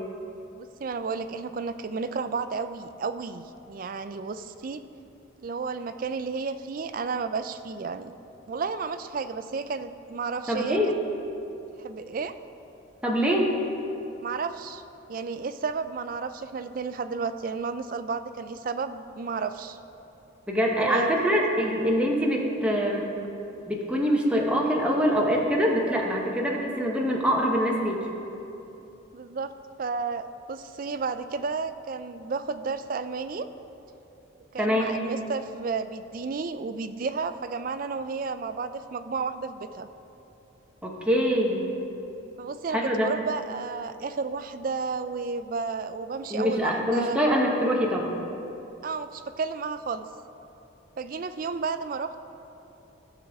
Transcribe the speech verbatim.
بصي، ما انا بقولك احنا كنا ك- بنكره بعض قوي قوي. يعني بصي، اللي هو المكان اللي هي فيه انا ما بقاش فيه يعني. والله ما عملتش حاجه، بس هي كانت، ما اعرفش، طب هي كانت ليه؟ بتحب ايه. طب ليه؟ ما اعرفش يعني ايه السبب، ما نعرفش احنا الاتنين لحد دلوقتي، يعني نقعد نسأل بعض كان ايه السبب، ما اعرفش. بجد على يعني فكره، ال- اللي انت بت بتكوني مش طايقاه في الاول اوقات كده، بتلاقي بعد كده بتحسي ان دول من اقرب الناس ليكي. بالظبط. فبصي بعد كده كان باخد درس الماني، كان مع تمام. المستر في- بيديني وبيديها، فجمعنا انا وهي مع بعض في مجموعه واحده في بيتها. اوكي. فبصي انا حلو كنت ده. بروح بقى اخر واحده وب... وبمشي ومش اول ومش واحده. طايقه انك تروحي طبعا. اه، ما كنتش بتكلم معاها خالص. فجينا في يوم بعد ما رحت،